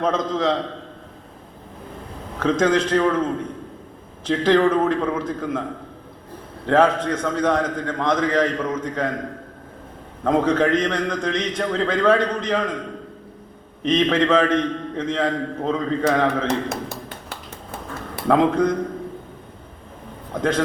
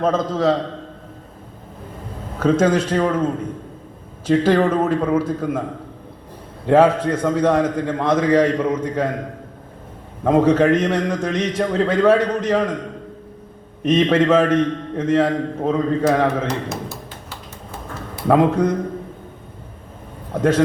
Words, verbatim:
വളർത്തുക, കൃത്യനിഷ്ഠയോടുകൂടി ചിട്ടയോടുകൂടി പ്രവർത്തിക്കുന്ന രാഷ്ട്രീയ സംവിധാനത്തിൻ്റെ മാതൃകയായി പ്രവർത്തിക്കാൻ നമുക്ക് കഴിയുമെന്ന് തെളിയിച്ച ഒരു പരിപാടി കൂടിയാണ് ഈ പരിപാടി എന്ന് ഞാൻ ഓർമ്മിപ്പിക്കാൻ ആഗ്രഹിക്കുന്നു. നമുക്ക് അധ്യക്ഷൻ